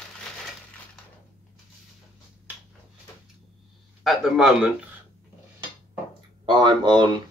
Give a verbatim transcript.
At the moment, I'm on